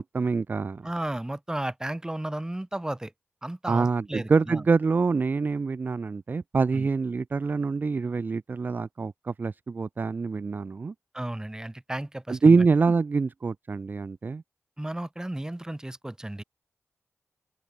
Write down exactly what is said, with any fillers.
మొత్తం ఇంకా ఆ! మొత్తం ఆ ట్యాంక్‌లో ఉన్నదంతా పోతాయి. అంత ఆ! అవసరం లేదు దగ్గర కదా! దగ్గరలో నేనేం విన్నానంటే హ్మ్. పదిహేను లీటర్ల నుండి ఇరవై లీటర్ల దాకా ఒక్క ఫ్లష్‌కి పోతాయని విన్నాను. అవునండి. అంటే ట్యాంక్ కెపాసిటీని దీన్నెలా బట్టి తగ్గించుకోవచ్చండి అంటే? మనం అక్కడ నియంత్రణ చేసుకోవచ్చండి.